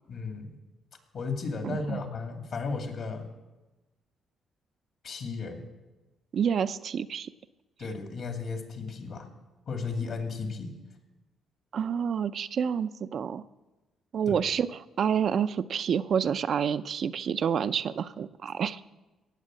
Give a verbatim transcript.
嗯，我就记得，但是反正反正我是个 P 人，E S T P 对对，应该是 E S T P 吧，或者说 E N T P。啊，是这样子的哦。哦，我对，是 I N F P 或者是 I N T P，就完全的很 I。